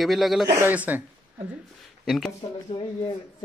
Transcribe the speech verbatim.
ये भी अलग अलग प्राइस है। इनके कलर जो है ये